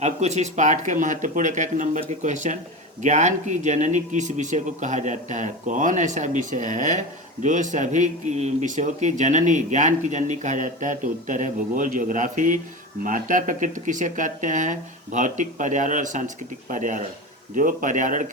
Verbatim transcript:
अब कुछ इस पाठ के महत्वपूर्ण एक एक नंबर के क्वेश्चन। ज्ञान की जननी किस विषय को कहा जाता है? कौन ऐसा विषय है जो सभी विषयों की जननी, ज्ञान की जननी कहा जाता है? तो उत्तर है भूगोल, ज्योग्राफी। माता प्रकृति किसे कहते हैं? भौतिक पर्यावरण, सांस्कृतिक पर्यावरण। जो पर्यावरण